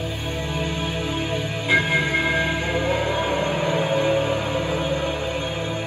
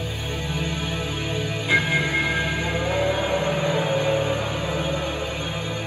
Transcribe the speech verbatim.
(no speech)